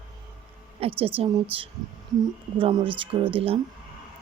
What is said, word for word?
এক চা চামচ গুঁড়া মরিচ গুঁড়ো দিলাম,